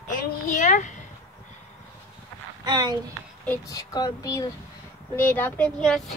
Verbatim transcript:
in here, and it's gonna be laid up in here.